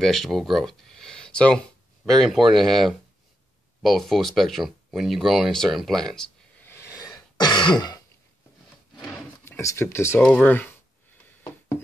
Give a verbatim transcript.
vegetable growth. So very important to have both full spectrum when you're growing certain plants. Let's flip this over.